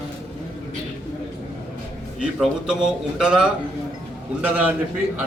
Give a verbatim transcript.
ఈ ప్రభుత్వము ఉంటుందా ఉండదా అని చెప్పి